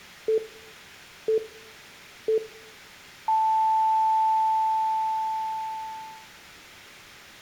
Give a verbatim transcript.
(no speech)